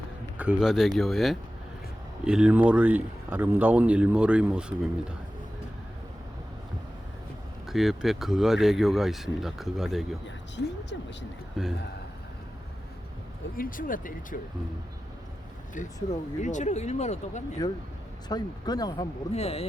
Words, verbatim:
거가대교의 일몰의 아름다운 일몰의 모습입니다. 그 옆에 거가대교가 있습니다. 거가대교. 야, 진짜 멋있네. 네. 어, 일출 같다, 일출. 음. 일출하고 일출하고 일마로 똑같네. 별 사이 그냥 하면 모른다. 예, 예.